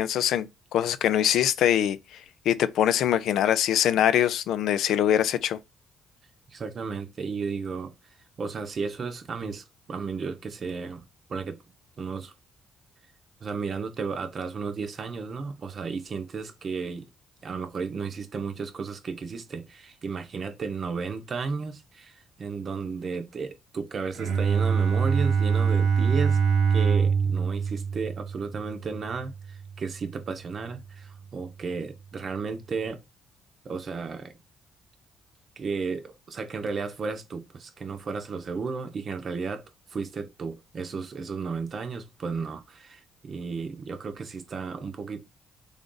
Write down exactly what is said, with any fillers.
piensas en cosas que no hiciste y, y te pones a imaginar así escenarios donde sí lo hubieras hecho. Exactamente, y yo digo, o sea, si eso es a mis, a mí yo que sé, por que unos, o sea, mirándote atrás unos diez años, ¿no? O sea, y sientes que a lo mejor no hiciste muchas cosas que quisiste. Imagínate noventa años en donde te- tu cabeza está llena de memorias, lleno de días que no hiciste absolutamente nada que sí te apasionara o que realmente, o sea, que, o sea, que en realidad fueras tú, pues que no fueras a lo seguro y que en realidad fuiste tú esos, esos noventa años, pues no. Y yo creo que sí está un poquito,